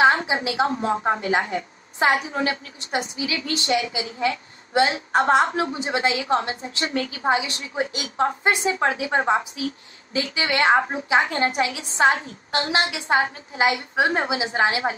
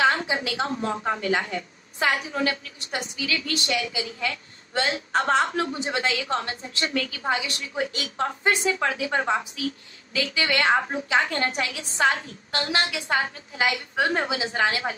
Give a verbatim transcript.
काम करने का मौका मिला है। साथ ही उन्होंने अपनी कुछ तस्वीरें भी शेयर करी है। वेल well, अब आप लोग मुझे बताइए कमेंट सेक्शन में कि भाग्यश्री को एक बार फिर से पर्दे पर वापसी देखते हुए आप लोग क्या कहना चाहेंगे। साथ ही कंगना के साथ में फिलहाल फिल्म में वो नजर आने वाली